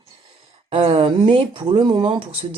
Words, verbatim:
Euh, mais pour le moment, pour ce